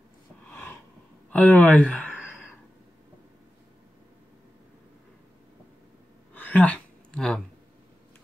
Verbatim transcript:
Otherwise, yeah, um,